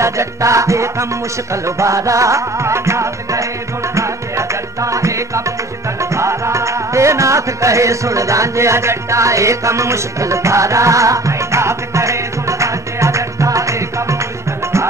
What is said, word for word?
अजट्टा एकम मुश्किल भारा नाथ कहे सुन रांझे अजट्टा एकम मुश्किल भारा हे नाथ कहे सुन रांझे अजट्टा एकम मुश्किल भारा नाथ कहे सुन रांझे अजट्टा एकम मुश्किल भारा